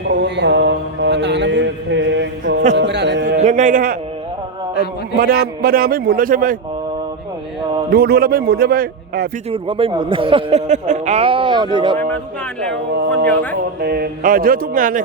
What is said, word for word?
ยังไงนะฮะมาดามมาดามไม่หมุนแล้วใช่ไหมดูดูแล้วไม่หมุนใช่ไหมอ่าพี่จูนบอกว่าไม่หมุนอ้าวนี่ครับมาทุกงานแล้วคนเยอะไหมอ่าเยอะทุกงานเลย